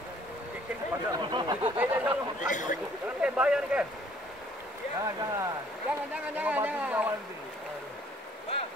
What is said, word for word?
Jangan Ken, bahaya nih Ken. Jangan, jangan. Jangan, jangan, jangan. jangan.